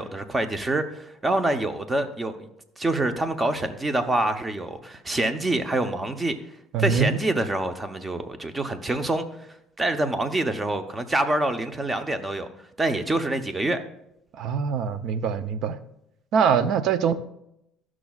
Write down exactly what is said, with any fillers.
有的是会计师，然后呢，有的有就是他们搞审计的话是有闲季还有忙季，在闲嗯季的时候他们就就就很轻松，但是在忙季的时候可能加班到凌晨两点都有，但也就是那几个月。啊，明白明白。那那在中